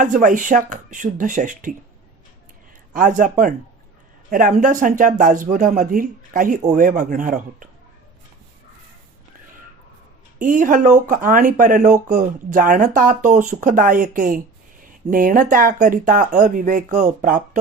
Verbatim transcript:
आज वैशाख शुद्ध षष्ठी. आज आपण रामदासांच्या दासबोधामधील काही ओवे बघणार आहोत. इहलोक आणि परलोक जाणता तो सुखदायके, नेणत्याकरिता अविवेक प्राप्त